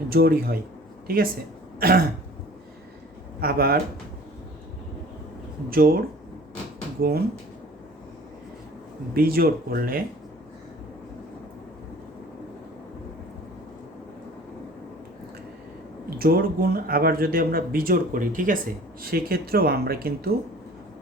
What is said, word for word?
জোড়ই হয়, ঠিক আছে। আবার জোড় গুণ বিজোড় করলে জোড় গুণ আবার যদি আমরা বিজোড় করি, ঠিক আছে, সেক্ষেত্রেও আমরা কিন্তু